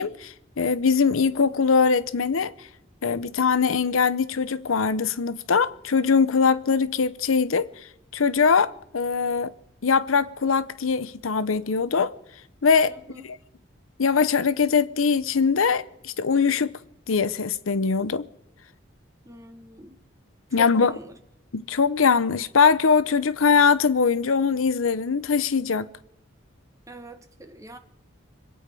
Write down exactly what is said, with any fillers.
E, bizim ilkokul öğretmeni e, bir tane engelli çocuk vardı sınıfta. Çocuğun kulakları kepçeydi. Çocuğa e, yaprak kulak diye hitap ediyordu. Ve yavaş hareket ettiği için de işte uyuşuk diye sesleniyordu. Hmm, çok Yani bu yanlış. çok yanlış. Belki o çocuk hayatı boyunca onun izlerini taşıyacak. Evet. Yani